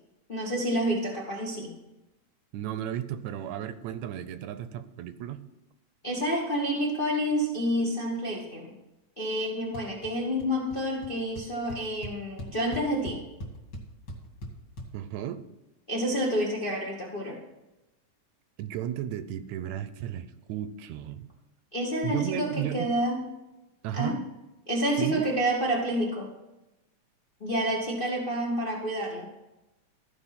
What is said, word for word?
No sé si la has visto, capaz y sí. No, no lo he visto, pero a ver, cuéntame de qué trata esta película. Esa es con Lily Collins y Sam Claflin. Eh, bien buena, que es el mismo actor que hizo em, Yo antes de ti. Ajá. Eso se lo tuviste que haber visto, juro. Yo antes de ti, primera vez que la escucho. Ese es el Yo chico me, que yo, queda. ajá. Ah, ese es el Sí, chico que sí. queda parapléjico. Y a la chica le pagan para cuidarlo.